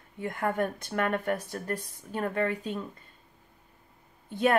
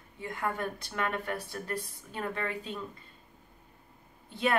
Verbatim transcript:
you haven't manifested this, you know, very thing yet.